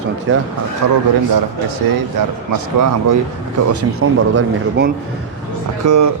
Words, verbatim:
سانتیا قرار داریم در اس ای در مسکو همراه که آسیم خان برادر مهربان که